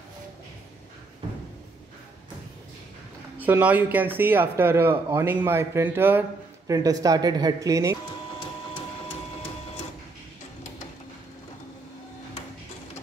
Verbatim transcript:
So now you can see after uh, owning my printer, printer started head cleaning.